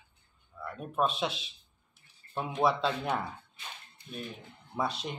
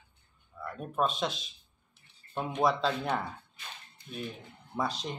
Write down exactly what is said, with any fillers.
Nah, ini proses pembuatannya. Ini masih